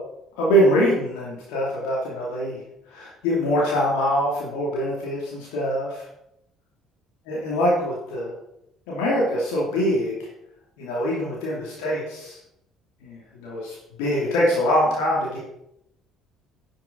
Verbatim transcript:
I've been reading and stuff about, you know, they get more time off and more benefits and stuff. And, and like with the America's so big, you know, even within the states, you know, it's big. It takes a long time to get